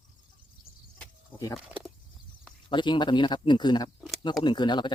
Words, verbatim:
โอเคครับเราจะทิ้งไว้แบบนี้นะครับหนึ่งคืนนะครับเมื่อครบหนึ่งคืนแล้วเราก็จะ